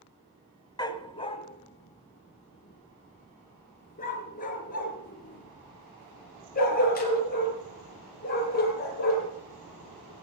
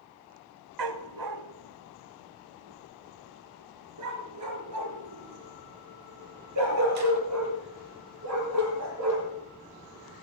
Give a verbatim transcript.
(no speech)